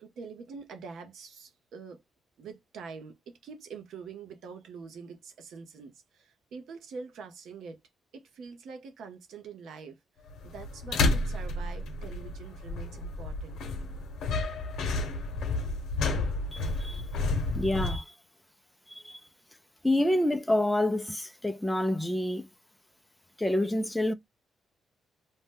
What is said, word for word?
Television adapts uh, with time. It keeps improving without losing its essence. People still trusting it. It feels like a constant in life. That's why it survived. Television remains important. Yeah. Even with all this technology, television still